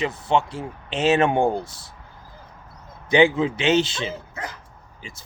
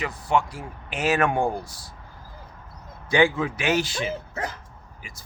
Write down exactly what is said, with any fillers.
of fucking animals. Degradation. It's